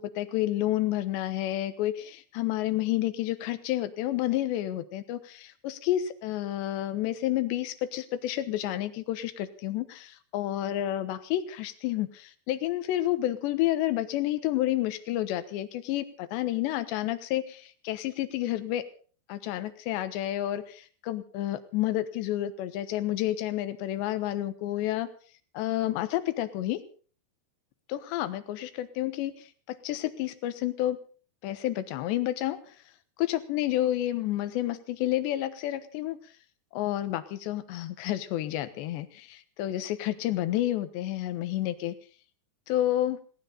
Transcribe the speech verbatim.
होता है, कोई लोन भरना है, कोई हमारे महीने की जो खर्चे होते हैं वो बंधे हुए होते हैं, तो उसकी स अ, में से मैं बीस पच्चीस प्रतिशत बचाने की कोशिश करती हूँ और अ, बाकी खर्चती हूँ। लेकिन फिर वो बिल्कुल भी अगर बचे नहीं तो बड़ी मुश्किल हो जाती है, क्योंकि पता नहीं ना अचानक से कैसी स्थिति घर पे अचानक से आ जाए और कब अ, मदद की ज़रूरत पड़ जाए, चाहे मुझे, चाहे मेरे परिवार वालों को या अ, माता-पिता को ही। तो हाँ, मैं कोशिश करती हूँ कि पच्चीस से तीस परसेंट तो पैसे बचाऊँ ही बचाऊँ। कुछ अपने जो ये मज़े-मस्ती के लिए भी अलग से रखती हूँ और बाकी तो अ, खर्च हो ही जाते हैं। तो जैसे खर्चे बंधे ही होते हैं हर महीने के। तो